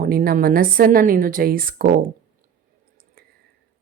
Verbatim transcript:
ನಿನ್ನ ಮನಸ್ಸನ್ನು ನೀನು ಜಯಿಸ್ಕೋ.